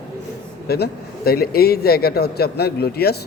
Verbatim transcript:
তাই না? তাইলে এই জায়গাটা হচ্ছে আপনার গ্লুটিয়াস